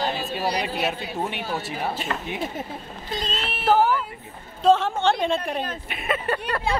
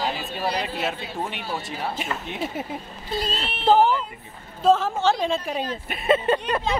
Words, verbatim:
इसके बाद अगर टीआरपी टू नहीं पहुंची ना क्योंकि तो तो हम और मेहनत करेंगे।